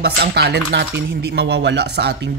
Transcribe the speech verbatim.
Basta ang talent natin hindi mawawala sa ating